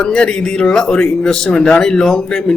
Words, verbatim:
കുറഞ്ഞ രീതിയിലുള്ള ഒരു ഇൻവെസ്റ്റ്മെന്റ് ആണ് ഈ ലോങ് ടൈം